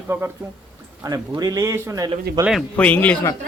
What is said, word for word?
પકડશું અને ભૂરી લઈશું ને એટલે પછી ભલે ને કોઈ ઇંગ્લિશમાં